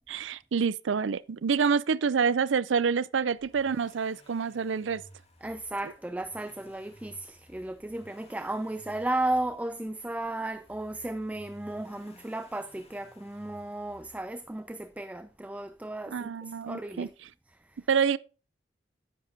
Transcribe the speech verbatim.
Listo, vale. Digamos que tú sabes hacer solo el espagueti, pero no sabes cómo hacerle el resto. Exacto, la salsa es lo difícil, es lo que siempre me queda o muy salado o sin sal o se me moja mucho la pasta y queda como, ¿sabes? Como que se pega todo, todo así, es Ah, ok. horrible. Pero digamos